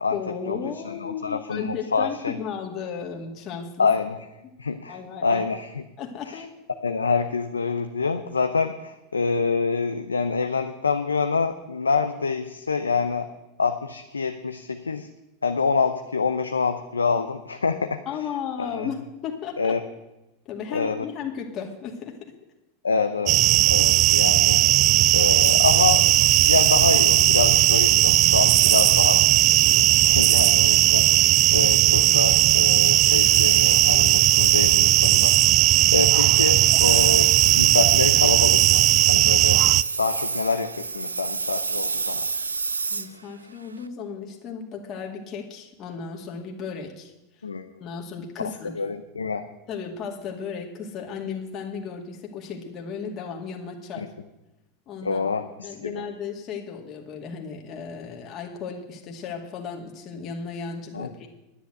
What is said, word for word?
Antep yolu Oo, için o tarafın mutfağı Antep'ten kız şey. aldın. Şanslısın. Aynen. Vay vay vay Aynen. vay. Aynen herkes de öyle diyor. Zaten eee, yani evlendikten bu yana neredeyse yani altmış iki yetmiş sekiz yani bir on altı kilo on beş on altı kilo aldım. Aman. Yani evet, Tabii hem iyi evet, hem kötü. evet, evet, evet. Yani eee, ama ya daha iyi. Biraz zayıfladım. Şu an biraz daha yani o yüzden eee, çok da eee, şey diyemiyorum. Hani mutsuz değilim bu konuda. Eee, peki eee, misafirlerin kalabalık mı? Hani böyle daha çok neler yapıyorsun mesela misafir olduğu zaman? Misafir olduğum zaman işte mutlaka bir kek, ondan sonra bir börek, Hmm. ondan sonra bir Pasta kısır. börek değil mi? Tabii pasta, börek, kısır. Annemizden ne gördüysek o şekilde böyle devam. Yanına Hı çay. hı. Ondan Oo, sonra mis gibi. genelde şey de oluyor böyle hani e, alkol işte şarap falan için yanına yancı Hı hı. böreği.